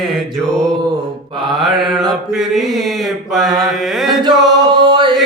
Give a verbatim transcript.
जो पारण फिरी पए जो